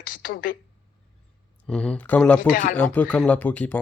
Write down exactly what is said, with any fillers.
qui tombaient. Mmh. Comme la peau qui, un peu comme la peau qui pend.